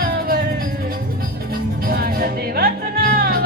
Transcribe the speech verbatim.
माझ्या देवाचं नाव